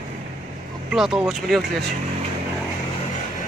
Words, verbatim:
بلاطو ثمانية وثلاثين.